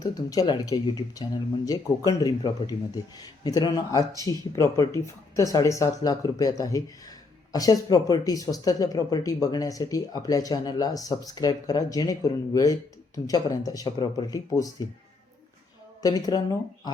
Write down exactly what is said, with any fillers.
तर तुमच्या लाडक्या यूट्यूब चॅनल म्हणजे कोकण ड्रीम प्रॉपर्टीमध्ये मित्रांनो, आजची ही प्रॉपर्टी फक्त साडेसात लाख रुपयात आहे. अशाच प्रॉपर्टी, स्वस्तातल्या प्रॉपर्टी बघण्यासाठी आपल्या चॅनलला सबस्क्राईब करा, जेणेकरून वेळेत तुमच्यापर्यंत अशा प्रॉपर्टी पोहोचतील. तर मित्रांनो,